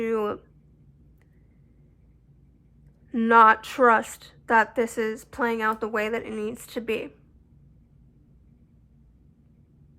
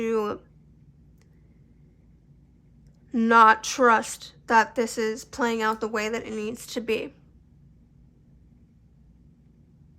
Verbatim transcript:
to not trust that this is playing out the way that it needs to be.